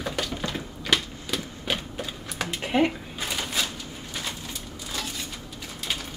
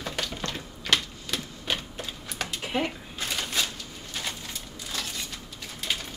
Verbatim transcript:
Okay.